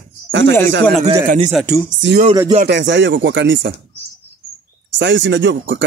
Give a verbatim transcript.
Hata alikuwa anakuja kanisa tu. Si wewe unajua hata sasa kwa kanisa. Sasa hivi sinajua kwa